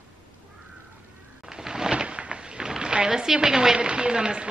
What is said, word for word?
All right, let's see if we can weigh the peas on this